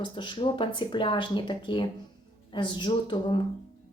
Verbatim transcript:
просто шльопанці пляжні такі з джутовим